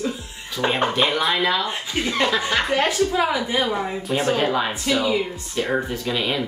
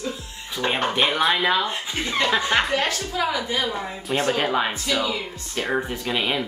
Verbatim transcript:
So we have a deadline now? They actually put out a deadline. We have so a deadline, so years. The Earth is gonna end.